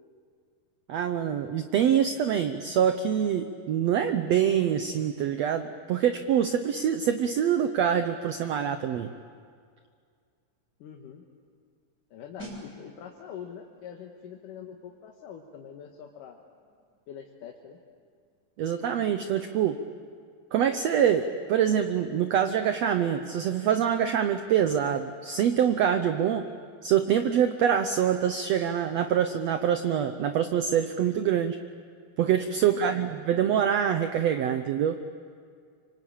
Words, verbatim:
Ah, mano, e tem isso também. Só que não é bem assim, tá ligado? Porque, tipo, você precisa, você precisa do cardio pra você malhar também. Uhum. É verdade. E, e pra saúde, né? Porque a gente fica treinando um pouco pra saúde também, não é só pra, pela estética, né? Exatamente. Então, tipo, como é que você, por exemplo, no caso de agachamento, se você for fazer um agachamento pesado, sem ter um cardio bom, seu tempo de recuperação até você chegar na, na próxima, na próxima, na próxima série fica muito grande. Porque, tipo, seu cardio vai demorar a recarregar, entendeu?